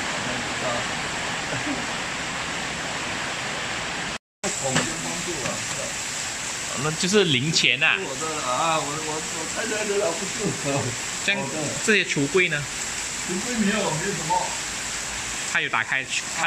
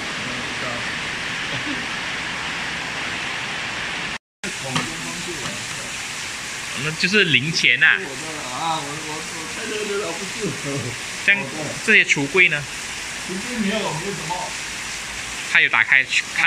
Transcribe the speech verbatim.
广东帮助了，那就是零钱呐、啊。我知道了啊，我我我开车就不适合。这样这些橱柜呢？橱柜没有没有什么。他有打开看。